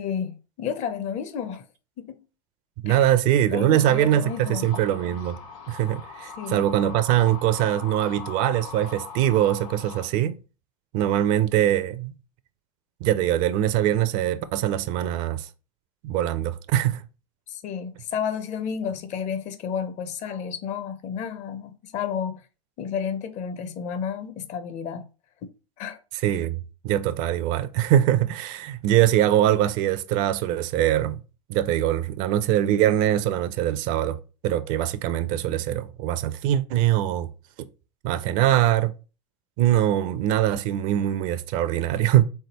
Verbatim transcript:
Y, y otra vez lo mismo. Nada, sí, de lunes a viernes Lo es casi mismo. siempre lo mismo. Salvo Sí. cuando pasan cosas no habituales o hay festivos o cosas así. Normalmente, ya te digo, de lunes a viernes se pasan las semanas volando. Sí, sábados y domingos sí que hay veces que, bueno, pues sales, ¿no? A cenar, haces algo diferente, pero entre semana, estabilidad. Sí, yo total, igual. Yo si hago algo así extra suele ser, ya te digo, la noche del viernes o la noche del sábado, pero que básicamente suele ser o vas al cine o a cenar, no, nada así muy, muy, muy extraordinario.